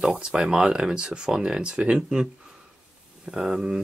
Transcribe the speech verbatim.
auch zweimal, eins für vorne, eins für hinten. Ähm,